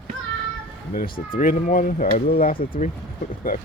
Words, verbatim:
And then it's at three in the morning, or a little after three.